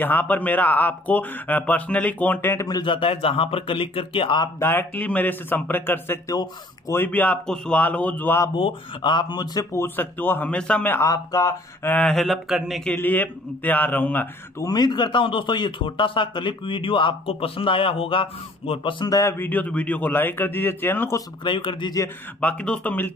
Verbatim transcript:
यहाँ पर मेरा आपको पर्सनली कंटेंट मिल जाता है, जहाँ पर क्लिक करके आप डायरेक्टली मेरे से संपर्क कर सकते हो। कोई भी आपको सवाल हो, जवाब हो, आप मुझसे पूछ सकते हो। हमेशा मैं आपका हेल्प करने के लिए तैयार रहूँगा। तो उम्मीद करता हूँ दोस्तों ये छोटा सा क्लिप वीडियो आपको पसंद आया होगा, और पसंद आया वीडियो तो वीडियो को लाइक कर दीजिए, चैनल को सब्सक्राइब कर दीजिए। बाकी दोस्तों मिलते